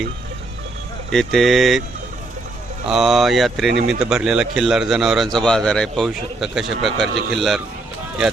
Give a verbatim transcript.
येथे यात्रेनिमित्त भरलेला खिल्लार जनावरांचा बाजार आहे. पाहू शकता कशा प्रकारचे खिल्लार